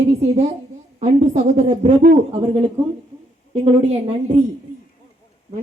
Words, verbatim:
உதவி செய்த அன்பு சகோதரர் பிரபு அவர்களுக்கும் எங்களுடைய நன்றி.